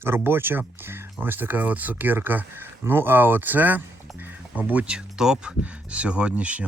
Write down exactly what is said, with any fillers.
робоча. Ось така от сокирка. Ну, а оце, мабуть, топ сьогоднішнього.